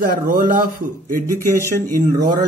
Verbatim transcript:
The role of education in rural